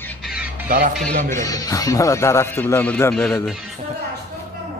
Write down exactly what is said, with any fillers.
Daraxti bilan beradi. Mana daraxti bilan birdan beradi.